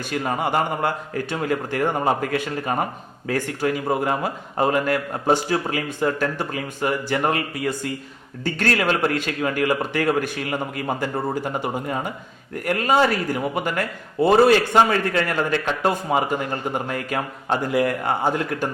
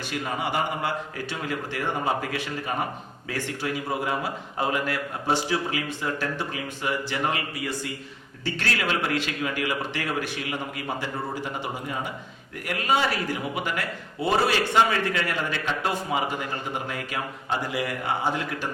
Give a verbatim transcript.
പരിശീലനമാണ്. അതാണ് നമ്മുടെ ഏറ്റവും വലിയ പ്രത്യേകത. നമ്മൾ ആപ്ലിക്കേഷനിൽ കാണാം ബേസിക് ട്രെയിനിങ് പ്രോഗ്രാം, അതുപോലെ തന്നെ plus two prelims, tenth prelims, general P S C, degree level പരീക്ഷയ്ക്ക് വേണ്ടിയുള്ള പ്രത്യേക പരിശീലനം നമുക്ക് ഈ മന്തിനോടുകൂടി തന്നെ തുടങ്ങുകയാണ്. എല്ലാ രീതിയിലും ഒപ്പം തന്നെ ഓരോ എക്സാം എഴുതി കഴിഞ്ഞാൽ അതിന്റെ കട്ട് ഓഫ് മാർക്ക് നിങ്ങൾക്ക് നിർണ്ണയിക്കാം. അതിലെ അതിൽ കിട്ടുന്ന